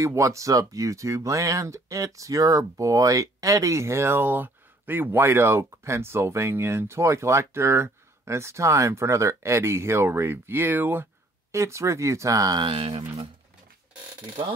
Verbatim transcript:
What's up, YouTube land? It's your boy, Eddie Hill, the White Oak, Pennsylvania toy collector. And it's time for another Eddie Hill review. It's review time. Keep on.